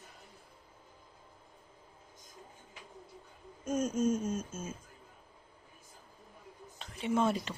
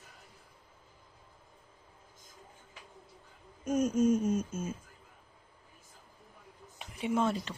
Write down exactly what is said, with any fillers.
うんうんうんうん。振り回りと